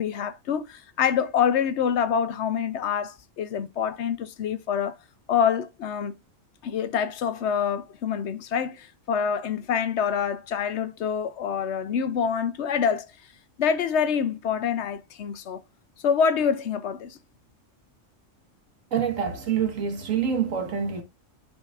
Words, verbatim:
we have to. I do, already told about how many hours is important to sleep for uh, all um, yeah, types of uh, human beings, right? For an infant or a childhood to or a newborn to adults, that is very important, I think so. So what do you think about this? Correct, absolutely. It's really important.